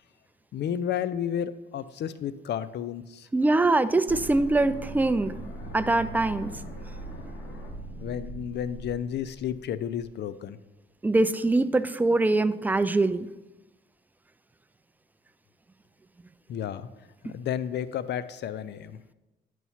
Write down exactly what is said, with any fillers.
Meanwhile, we were obsessed with cartoons. Yeah, just a simpler thing at our times. When, when Gen Z sleep schedule is broken. They sleep at four a m casually. Yeah, then wake up at seven a m.